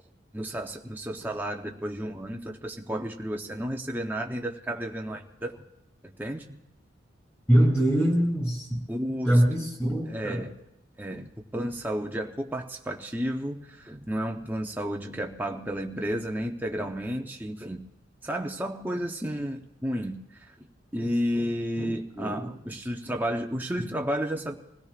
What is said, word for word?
no, sa- no seu salário depois de um ano. Então, tipo assim, corre o risco de você não receber nada e ainda ficar devendo ainda. Entende? Meu Deus, O, que absurdo, cara. é, é, o plano de saúde é coparticipativo, não é um plano de saúde que é pago pela empresa, nem integralmente, enfim. Sabe? Só coisa assim ruim. E ah, o estilo de trabalho, o estilo de trabalho já sabe.